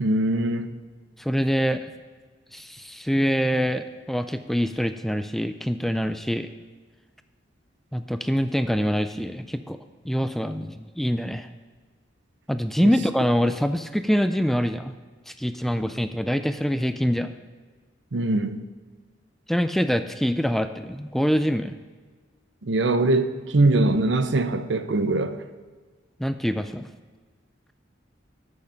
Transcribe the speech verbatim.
うーん。それで、水泳は結構いいストレッチになるし、筋トレになるし、あと気分転換にもなるし、結構要素がいいんだね。あとジムとかの、俺サブスク系のジムあるじゃん。月いちまんごせんえんとか、だいたいそれが平均じゃん。うん。ちなみにケイタは月いくら払ってるゴールドジム？いや、俺、近所のななせんはっぴゃくえんぐらい。なんていう場所？